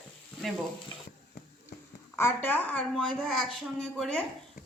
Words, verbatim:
নেব। আটা আর ময়দা একসঙ্গে করে